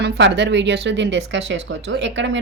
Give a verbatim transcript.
మనం ఫర్దర్ వీడియోస్లో దీన్ని డిస్కస్ చేసుకోవచ్చు. ఇక్కడ మీరు